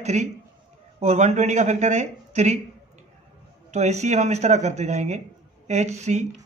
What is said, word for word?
Three और one twenty का factor है थ्री। तो एच सी एफ हम इस तरह करते जाएंगे, एच सी